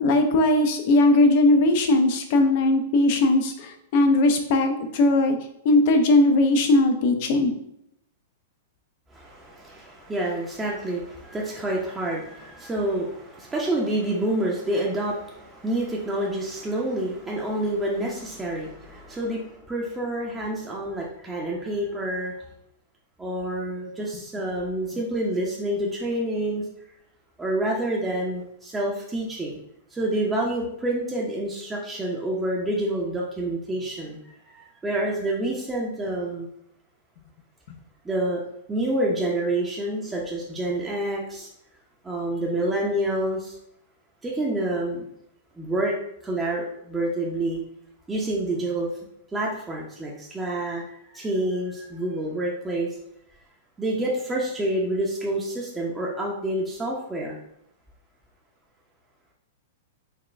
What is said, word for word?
Likewise, younger generations can learn patience and respect through intergenerational teaching. Yeah, exactly. That's quite hard. So, especially baby boomers, they adopt new technologies slowly and only when necessary. So they prefer hands-on like pen and paper or just um, simply listening to trainings or rather than self-teaching. So they value printed instruction over digital documentation. Whereas the recent um, the newer generations, such as Gen X, um, the millennials, they can um, work collaboratively using digital f- platforms like Slack, Teams, Google Workplace. They get frustrated with a slow system or outdated software.